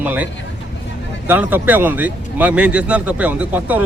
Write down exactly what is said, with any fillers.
మమ్మల్ని దాంట్లో తప్పే ఉంది, మేము చేసిన దాంట్లో తప్పే ఉంది. కొత్త